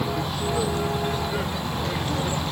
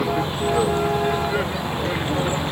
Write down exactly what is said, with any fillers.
(no speech)